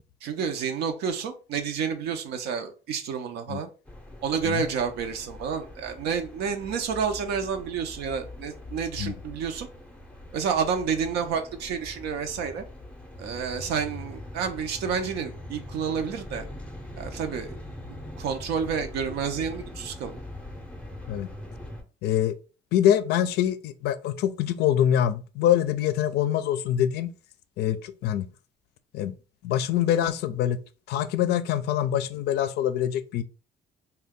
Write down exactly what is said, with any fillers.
Çünkü zihnini okuyorsun, ne diyeceğini biliyorsun mesela iş durumunda falan. Ona göre cevap verirsin falan. Yani ne, ne, ne soru alacağını her zaman biliyorsun ya da ne, ne düşündüğünü biliyorsun. Mesela adam dediğinden farklı bir şey düşünüyor vesaire. Ee, sen yani işte bence yine iyi kullanılabilir de yani tabii kontrol ve görünmezliğin yanında güçsüz kalın. Evet. Ee, bir de ben şey ben çok gıcık oldum ya. Böyle de bir yetenek olmaz olsun dediğim e, çok, yani e, başımın belası böyle takip ederken falan başımın belası olabilecek bir